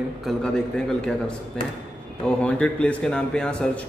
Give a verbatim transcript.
कल का देखते हैं, कल क्या कर सकते हैं। तो हॉन्टेड प्लेस के नाम पे यहाँ सर्च